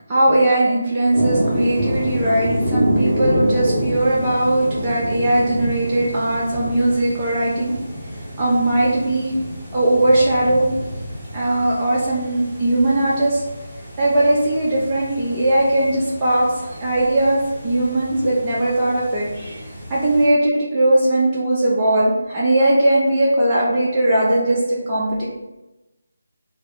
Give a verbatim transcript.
how A I influences creativity, right? Some people would just fear about that A I generated arts or music or writing uh, might be uh, overshadow uh, or some human artists. Like, but I see it differently. A I can just sparks ideas humans that never thought of it. I think creativity grows when tools evolve, and A I can be a collaborator rather than just a competitor.